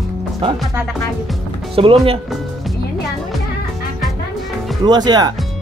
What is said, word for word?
Hah? Kata ada kayu. Sebelumnya? Ini anunya, katanya. Luas ya?